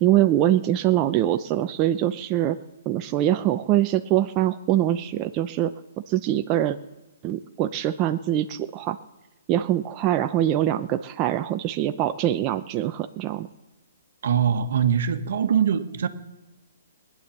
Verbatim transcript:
因为我已经是老留子了，所以就是怎么说，也很会一些做饭糊弄学，就是我自己一个人，嗯，我吃饭自己煮的话，也很快，然后也有两个菜，然后就是也保证营养均衡这样的。哦哦，你是高中就在